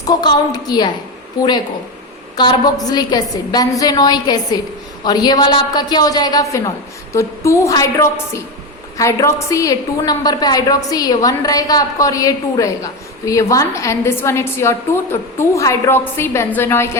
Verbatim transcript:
को काउंट किया है पूरे को, कार्बोक्सिलिक एसिड, बेंजोइक एसिड, और ये वाला आपका क्या हो जाएगा, फिनॉल। तो टू हाइड्रोक्सी, हाइड्रोक्सी ये टू नंबर पे हाइड्रोक्सी, ये वन रहेगा आपका और ये टू रहेगा, तो ये one and this one it's your to, तो टू हाइड्रोक्सी बेंजोइक